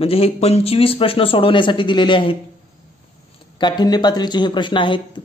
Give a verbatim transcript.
म्हणजे हे पंचवीस प्रश्न सोडवण्यासाठी दिलेले आहेत. काठिण्य पातळीचे हे प्रश्न आहेत.